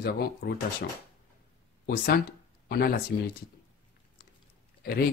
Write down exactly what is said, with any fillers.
nous avons rotation. Au centre, on a la similitude.